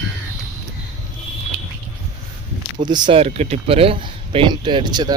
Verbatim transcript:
புதுசாக இருக்குது tipper, paint அடித்ததா